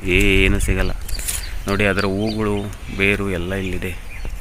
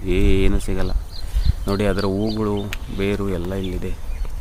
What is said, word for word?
ಏನೂ ಸಿಗಲ್ಲ ನೋಡಿ. ಅದರ ಹೂಗಳು ಬೇರು ಎಲ್ಲ ಇಲ್ಲಿದೆ.